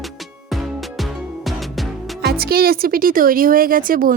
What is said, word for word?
আজকের রেসিপিটি তৈরি হয়ে গেছে।